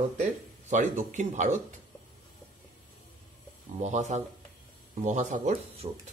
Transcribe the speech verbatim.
ভারতের সরি দক্ষিণ ভারত মহাসাগর মহাসাগর স্রোত।